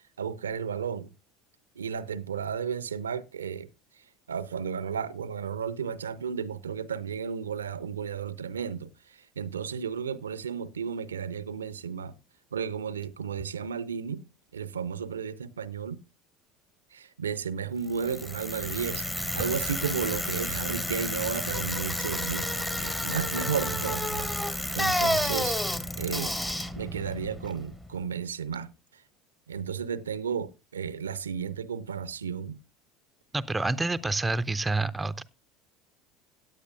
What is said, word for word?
a buscar el balón. Y la temporada de Benzema, eh, ah, cuando ganó la, cuando ganó la última Champions, demostró que también era un golea- un goleador tremendo. Entonces yo creo que por ese motivo me quedaría con Benzema. Porque como, de- como decía Maldini, el famoso periodista español, Benzema es un nueve con alma de diez. Algo así como lo que es Harry Kane ahora, pero no dice, mejor, mejor. Entonces, eh, me quedaría con, con Benzema. Entonces te tengo eh, la siguiente comparación. No, pero antes de pasar quizá a otra.